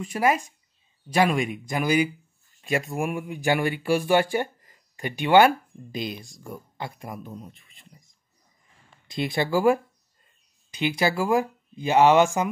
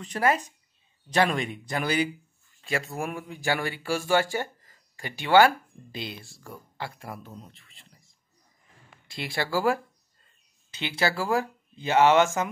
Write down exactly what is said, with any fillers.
वुचन जनवरी जनवरी यत वोनमुत जनवरी कस दो thirty one days go अकत्रह दोनों वुचन ठीक गोबर ठीक गोबर यह आवाज समझ।